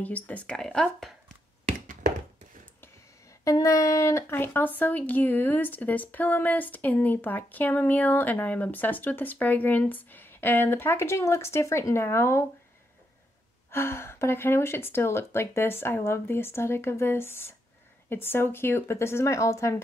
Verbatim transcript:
Use this guy up. And then I also used this Pillow Mist in the Black Chamomile, and I am obsessed with this fragrance. And the packaging looks different now, but I kind of wish it still looked like this. I love the aesthetic of this. It's so cute, but this is my all-time